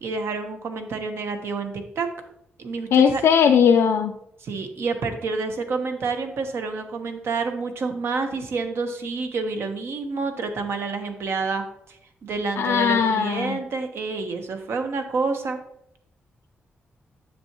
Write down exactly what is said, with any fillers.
y dejaron un comentario negativo en TikTok. Y mis ¿En muchachas, serio? sí, y a partir de ese comentario empezaron a comentar muchos más diciendo, sí, yo vi lo mismo, trata mal a las empleadas delante de los Ah, clientes, y eso fue una cosa.